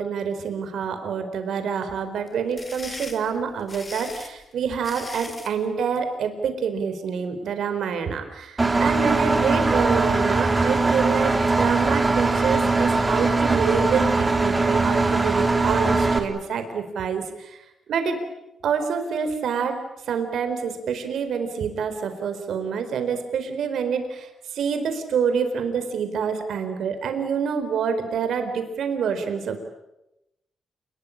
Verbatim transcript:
Narasimha or the Varaha, but when it comes to Rama Avatar, we have an entire epic in his name, the Ramayana. And when I read Ramayana, I feel that Rama teaches us how to live in honesty and sacrifice. But it also feels sad sometimes, especially when Sita suffers so much, and especially when it see the story from the Sita's angle. And you know what? There are different versions of